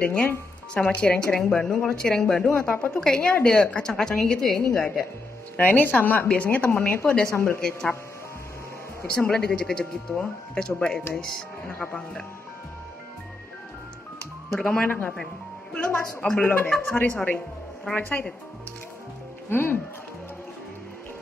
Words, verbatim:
bedanya sama cireng-cireng Bandung. Kalau cireng Bandung atau apa tuh kayaknya ada kacang-kacangnya gitu ya, ini nggak ada. Nah ini sama, biasanya temennya itu ada sambal kecap, jadi sambalnya digejek-gejek gitu. Kita coba ya guys, enak apa enggak. Menurut kamu enak nggak, Pen? Belum masuk. Oh belum ya, sorry sorry, terlalu excited. Hmm